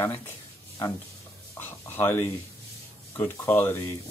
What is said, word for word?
organic and highly good quality